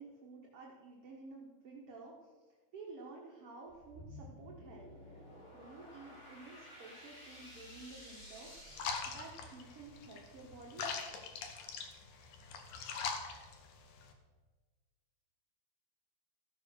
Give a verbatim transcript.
food are eaten in a winter, we learn how food support health. You eat any special food during the winter that doesn't help your body?